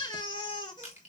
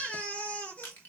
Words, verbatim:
(no speech)